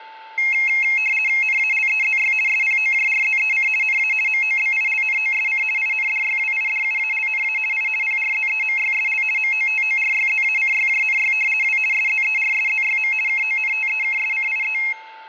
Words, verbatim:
(no speech)